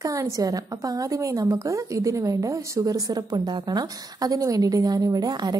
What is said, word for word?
കാണിച്ചു തരാം. അപ്പോൾ ആദ്യമേ നമുക്ക് ഇതിന് വേണ്ട ഷുഗർ സിറപ്പ് ഉണ്ടാക്കണം. അതിന് വേണ്ടിയിട്ട് ഞാനിവിടെ അര